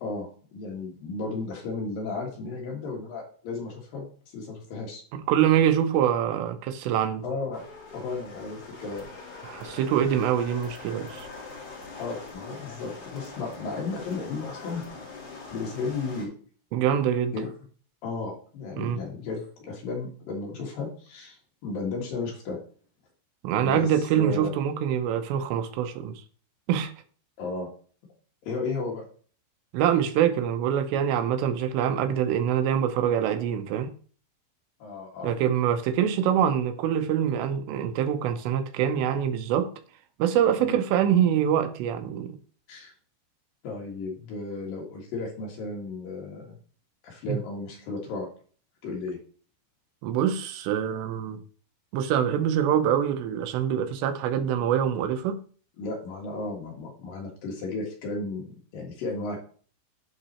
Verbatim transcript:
اه يعني برضه من الافلام اللي انا عارف ان هي جامده وان انا لازم اشوفها بس لسه ما شفتهاش. كل ما اجي اشوفه اكسل عنه. اه اه انا نفس الكلام. حسيته قديم قوي، دي المشكله بس. اه ما هو بالظبط. بص مع, مع ان الافلام القديمه اصلا بالنسبه لي جامده جدا. يعني اه يعني امم يعني بجد الافلام لما بشوفها ما بندمش ان انا شفتها. انا اجدد بس فيلم اه شفته ممكن يبقى ألفين وخمستاشر مثلا. آه، ايه ايه هو بقى. لا مش فاكر، انا بقول لك يعني عامه بشكل عام اجدد، ان انا دايما بتفرج على قديم، فاهم. اه اه لكن ما افتكرش طبعا كل فيلم أن- انتاجه كان سنه كام يعني بالظبط، بس ابقى فاكر في انهي وقت يعني. طيب آه، لو قلت لك مثلا آه، افلام او مسلسلات رعب هتقول لي ايه؟ بص أم، بص انا ما بحبش الرعب قوي عشان بيبقى فيه ساعات حاجات دمويه ومقرفه. لا ما انا اه ما, ما, ما انا كنت لسه جايلك في الكلام. يعني في انواع